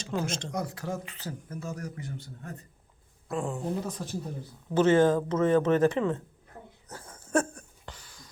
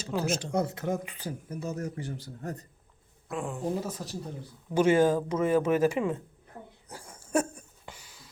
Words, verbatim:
Tutmuştu. Al tarat tut sen. Ben daha da yapmayacağım seni. Hadi. Hmm. Onunla da saçını tararsın. Buraya, buraya, buraya da yapayım mı?